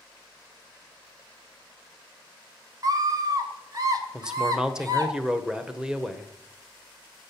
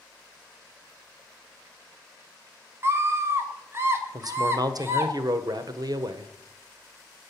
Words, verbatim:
Once more mounting her, he rode rapidly away.